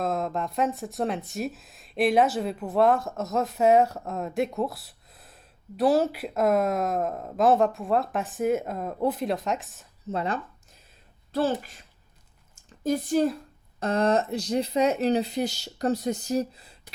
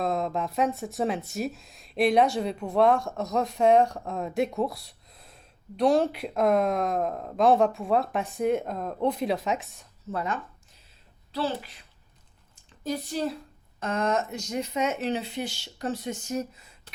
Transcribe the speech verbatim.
euh, bah, fin de cette semaine-ci. Et là, je vais pouvoir refaire euh, des courses. Donc, euh, bah, on va pouvoir passer euh, au Filofax. Voilà. Donc, ici, euh, j'ai fait une fiche comme ceci